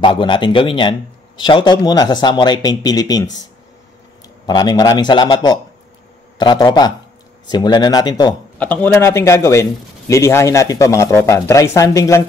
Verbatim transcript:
Bago natin gawin yan, shoutout muna sa Samurai Paint Philippines. Maraming maraming salamat po. Tara tropa, simulan na natin to. At ang una natin gagawin, lilihahin natin to mga tropa. Dry sanding lang